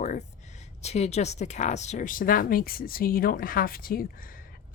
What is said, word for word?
forth to adjust the caster. So that makes it so you don't have to